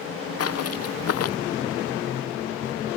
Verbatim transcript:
(no speech)